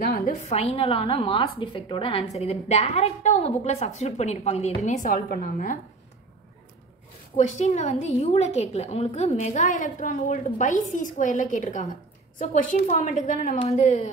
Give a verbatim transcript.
தான் வந்து ஃபைனலான mass டிஃபெக்டோட answer. இது டைரெக்டாக உங்கள் புக்கில் சப்ஸ்டியூட் பண்ணியிருப்பாங்க, இது எதுவுமே சால்வ் பண்ணாமல். கொஸ்டினில் வந்து யூவில் கேட்கல, உங்களுக்கு mega electron volt by C ஸ்கொயரில் கேட்டிருக்காங்க. ஸோ கொஸ்டின் ஃபார்மேட்டுக்கு தானே நம்ம வந்து